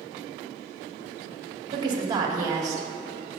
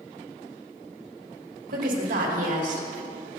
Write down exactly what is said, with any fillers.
Look, is the dog? Yes.